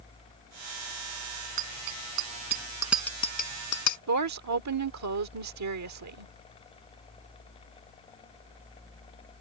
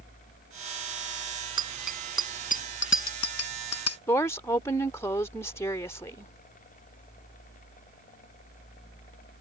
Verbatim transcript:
Doors opened and closed mysteriously.